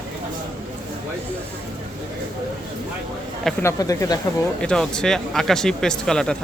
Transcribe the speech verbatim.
এখন আপনাদেরকে দেখাবো, এটা হচ্ছে আকাশি পেস্ট কালারটা।